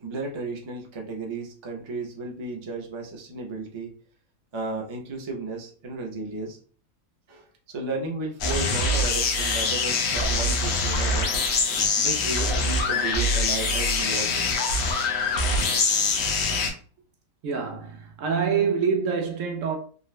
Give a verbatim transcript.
Blur traditional categories, countries will be judged by sustainability, uh, inclusiveness, and resilience. So learning will flow in all directions rather than from one group to another. This way keeps the debate alive and evolving. Yeah, and I believe the strength of